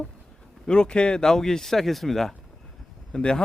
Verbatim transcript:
이렇게 나오기 시작했습니다. 근데